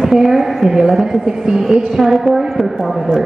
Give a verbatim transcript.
Pair in the eleven to sixteen age category, perform with her.